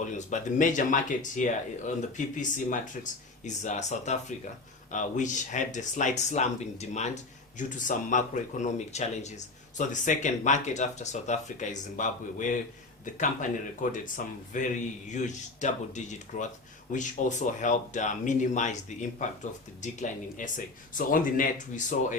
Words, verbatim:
volumes. But the major market here on the P P C matrix is uh, South Africa, uh, which had a slight slump in demand due to some macroeconomic challenges. So the second market after South Africa is Zimbabwe, where the company recorded some very huge double-digit growth, which also helped uh, minimize the impact of the decline in S A. So on the net, we saw a